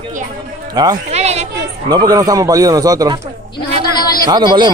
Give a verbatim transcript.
¿Ah? No, porque no estamos válidos nosotros. Ah, nos valemos.